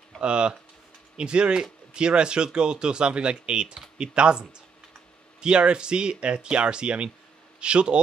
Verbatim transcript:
Uh, in theory, T R S should go to something like eight. It doesn't. T R F C, uh, T R C, I mean, should